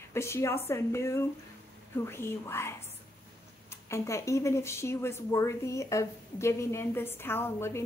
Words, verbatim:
but she also knew who he was. And that even if she was worthy of giving in this towel and living